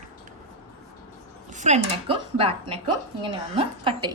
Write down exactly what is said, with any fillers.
Front നെക്കും back നെക്കും ഇങ്ങനെ ഒന്ന് cut ചെയ്യും.